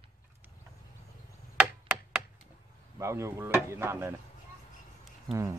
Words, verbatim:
Bao nhiêu con lưỡi ăn đây này. Ừ.